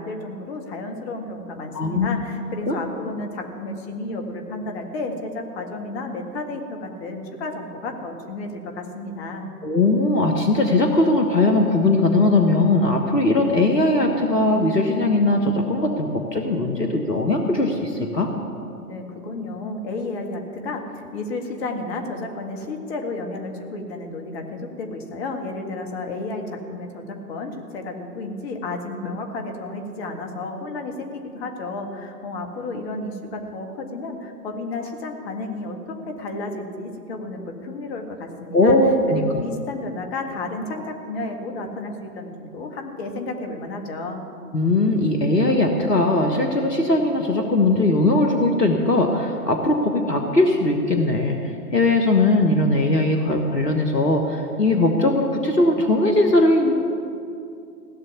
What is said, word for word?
될 정도로 자연스러운 경우가 많습니다. 그래서 앞으로는 작품의 진위 여부를 판단할 때 제작 과정이나 메타데이터 같은 추가 정보가 더 중요해질 것 같습니다. 오, 아, 진짜 제작 과정을 봐야만 구분이 가능하다면 앞으로 이런 에이아이 아트가 미술 시장이나 저작권 같은 법적인 문제에도 영향을 줄 수 있을까? 네, 그건요. 에이아이 아트가 미술 시장이나 저작권에 실제로 영향을 주고 있다는 논의가 계속되고 있어요. 예를 들어서 에이아이 작품의 저작권 주체가 누구인지 아직 명확하게 정해지지 않아서 혼란이 생기기도 하죠. 어, 앞으로 이런 이슈가 더 커지면 법이나 시장 관행이 어떻게 달라질지 지켜보는 걸 흥미로울 것 같습니다. 그리고 오. 비슷한 변화가 다른 창작 분야에도 나타날 수 있다는 점도 함께 생각해 볼 만하죠. 음, 이 에이아이 아트가 실제로 시장이나 저작권 문제에 영향을 주고 있다니까 앞으로 법이 바뀔 수도 있겠네. 해외에서는 이런 에이아이 관련해서 이미 법적으로 구체적으로 정해진 사례